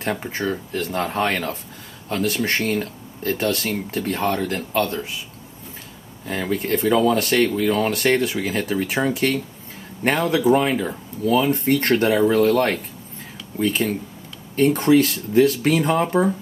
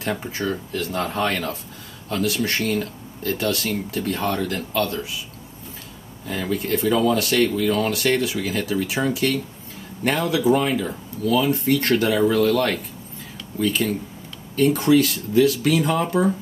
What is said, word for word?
temperature is not high enough. On this machine, it does seem to be hotter than others. And we, if we don't want to save, we don't want to save this, we can hit the return key. Now the grinder, one feature that I really like, we can increase this bean hopper